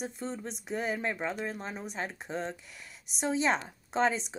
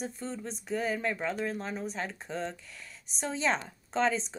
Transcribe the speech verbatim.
The food was good. My brother-in-law knows how to cook. So yeah, God is good.